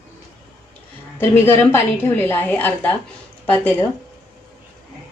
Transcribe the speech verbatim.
तर मी गरम पाणी ठेवलेलं आहे अर्धा पातेलं.